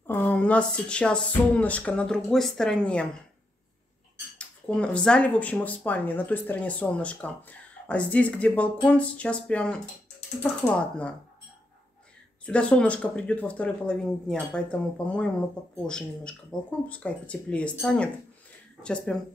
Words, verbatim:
У нас сейчас солнышко на другой стороне. В зале, в общем, и в спальне, на той стороне солнышко. А здесь, где балкон, сейчас прям прохладно. Сюда солнышко придет во второй половине дня, поэтому, по-моему, мы попозже немножко балкон, пускай потеплее станет. Сейчас прям